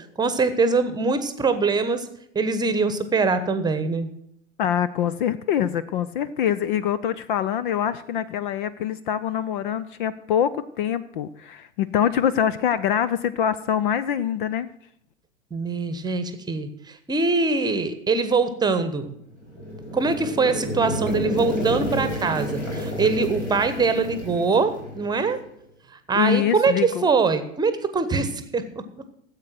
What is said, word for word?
Com certeza muitos problemas eles iriam superar também, né. Ah, com certeza, com certeza. Igual eu tô te falando, eu acho que naquela época eles estavam namorando tinha pouco tempo. Então, tipo assim, eu acho que agrava a situação mais ainda, né. Me gente, aqui. E ele voltando, como é que foi a situação dele voltando para casa? Ele o pai dela ligou, não é? Aí como Isso, é que ligou. foi? Como é que aconteceu?